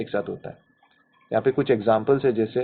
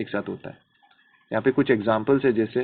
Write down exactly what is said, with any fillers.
एक साथ होता है। यहाँ पे कुछ एग्जाम्पल्स है, जैसे